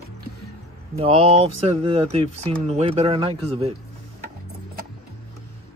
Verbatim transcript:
All said that they've seen way better at night because of it.